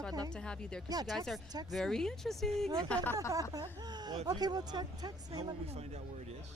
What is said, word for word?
So okay. I'd love to have you there because yeah, you guys text, are text very me. interesting. Well, okay, you, well, te- text me. How will we find out where it is?